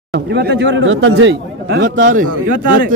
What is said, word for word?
இருபத்தஞ்சு இருபத்தஞ்சு இருபத்தாறு இருபத்தாறு